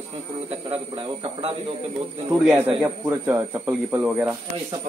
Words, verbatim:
इसमें फुल कचरा कपड़ा है, वो कपड़ा भी धो के बहुत दिन टूट गया था क्या पूरा चप्पल गिप्पल वगैरह?